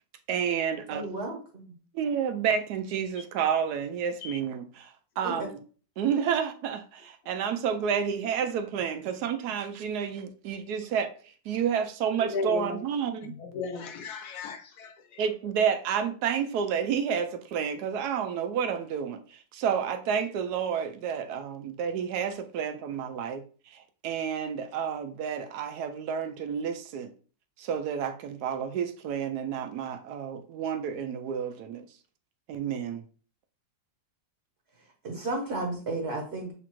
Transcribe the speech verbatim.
And uh, welcome. Yeah, back in Jesus calling. Yes, ma'am. Um, and I'm so glad he has a plan, because sometimes, you know, you you just have you have so much going on it, that I'm thankful that he has a plan, because I don't know what I'm doing. So I thank the Lord that um, that he has a plan for my life, and uh, that I have learned to listen so that I can follow his plan and not my uh, wander in the wilderness. Amen. And sometimes, Ada, I think